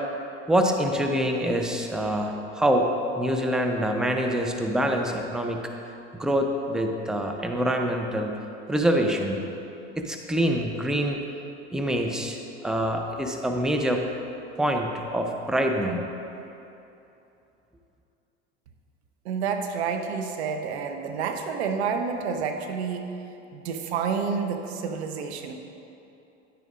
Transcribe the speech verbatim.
What's intriguing is uh, how New Zealand uh, manages to balance economic growth with uh, environmental preservation. Its clean green image uh, is a major point of pride now. That's rightly said, and the natural environment has actually defined the civilization.